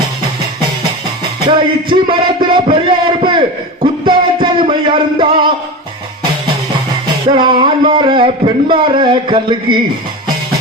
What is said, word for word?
இச்சி மரத்துல பெரிய அறுப்பு குத்த வச்சது மையா இருந்தா ஆண்மார பெண்மார கல்லுக்கு